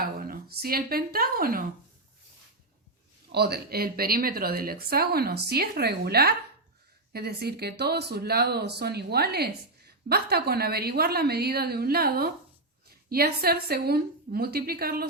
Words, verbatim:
pentágono. Si el pentágono o del, el perímetro del hexágono, si es regular, es decir, que todos sus lados son iguales, basta con averiguar la medida de un lado y hacer según multiplicarlos